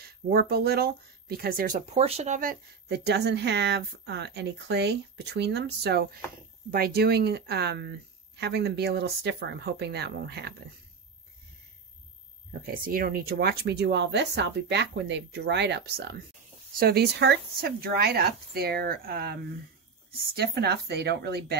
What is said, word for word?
warp a little because there's a portion of it that doesn't have uh, any clay between them. So by doing, um, having them be a little stiffer, I'm hoping that won't happen. Okay, so you don't need to watch me do all this. I'll be back when they've dried up some. So these hearts have dried up. They're um, stiff enough. They don't really bend.